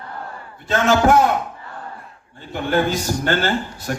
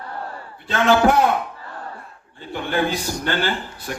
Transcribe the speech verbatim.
Vijana power. Naitwa Lewis Mnene.